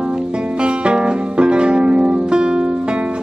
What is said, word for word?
(no speech)